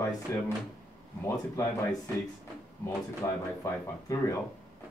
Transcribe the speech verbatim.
by seven, multiply by six, multiply by five factorial.